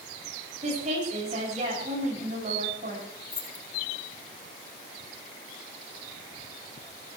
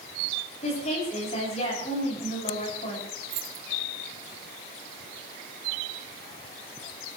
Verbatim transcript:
His pace is as yet only in the lower court.